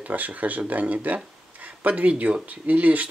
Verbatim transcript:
ваших ожиданий, да, подведет или